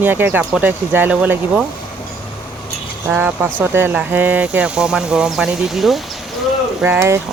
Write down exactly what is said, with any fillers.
ধুনীয়াকৈ গাপতে সিজাই ল'ব লাগিব। তাৰ পাছতে লাহেকৈ অকণমান গৰম পানী দি দিলোঁ, প্ৰায়